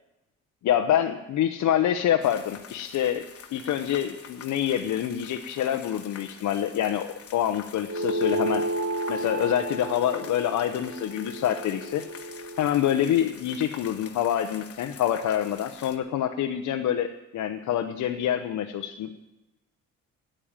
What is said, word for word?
Ya ben büyük ihtimalle şey yapardım. İşte ilk önce ne yiyebilirim? Yiyecek bir şeyler bulurdum büyük ihtimalle. Yani o, o anlık böyle kısa süre hemen, mesela özellikle de hava böyle aydınlıksa, gündüz saatleri ise hemen böyle bir yiyecek bulurdum hava aydınlıkken, hava kararmadan. Sonra konaklayabileceğim böyle, yani kalabileceğim bir yer bulmaya çalışırdım.